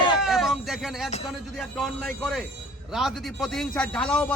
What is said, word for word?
এবং দেখেন একজনে যদি একটা অন্যায় করে রাজনীতি প্রতিহিংসার ঢালাও